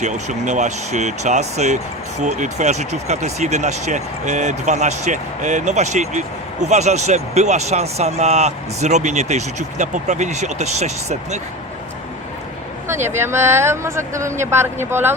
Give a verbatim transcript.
Osiągnęłaś czas, twoja życiówka to jest jedenaście dwanaście. No właśnie, uważasz, że była szansa na zrobienie tej życiówki, na poprawienie się o te sześć setnych? No nie wiem, może gdybym mnie bark nie bolał.